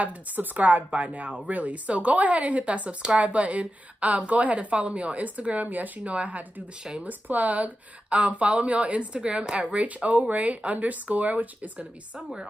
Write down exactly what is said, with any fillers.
I've subscribed by now, really. So go ahead and hit that subscribe button. Um, go ahead and follow me on Instagram. Yes, you know I had to do the shameless plug. Um, follow me on Instagram at Rach O Ray underscore, which is going to be somewhere